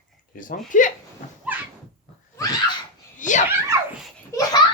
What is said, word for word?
유성 피해. 야!